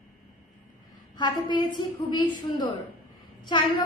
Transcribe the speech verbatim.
হাতে পেয়েছি খুবই সুন্দর চার